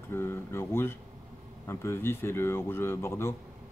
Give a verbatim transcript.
Le, le rouge un peu vif et le rouge bordeaux.